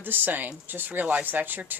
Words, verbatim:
the same. Just realize that's your two